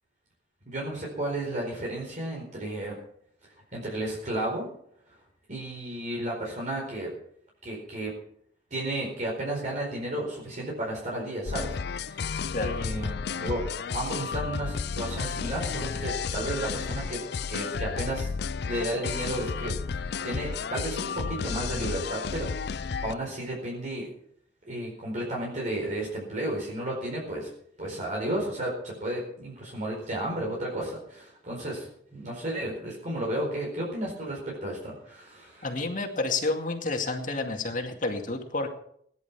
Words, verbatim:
Yo no sé cuál es la diferencia entre, entre el esclavo y la persona que, que, que tiene, que apenas gana el dinero suficiente para estar al día, ¿sabes? Claro. Y, digo, ambos están en una situación similar, solo que tal vez la persona que, que, que apenas le da el dinero es que tiene tal vez un poquito más de libertad, pero aún así depende eh, completamente de, de este empleo, y si no lo tiene, pues, pues adiós, o sea, se puede incluso morir de hambre o otra cosa. Entonces, no sé, es como lo veo. ¿Qué, qué opinas tú respecto a esto? A mí me pareció muy interesante la mención de la esclavitud